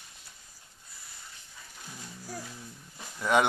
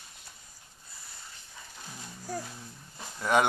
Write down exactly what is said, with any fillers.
Hmm.